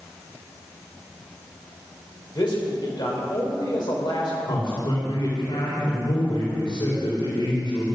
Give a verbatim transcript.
This can be done only as a last resort. When the attack and moving system begins to